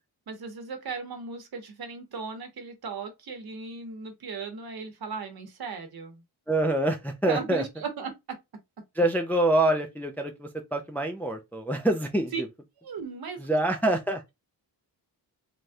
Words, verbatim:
Mas às vezes eu quero uma música diferentona que ele toque ali no piano, aí ele fala: "Ai, mãe, sério?". Aham. Já chegou: "Olha filho, eu quero que você toque My Immortal", assim, Sim, tipo, mas já?